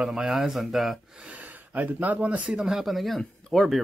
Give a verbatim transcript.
out of my eyes, and uh, I did not want to see them happen again or be